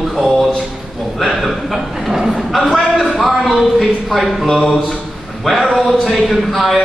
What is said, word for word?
chords won't let them. And when the final fifth pipe blows, and we're all taken higher